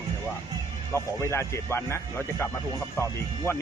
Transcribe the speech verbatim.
แต่ว่าเราขอเวลาเจ็ดวันนะเราจะกลับมาทวงคำตอบอีกงวด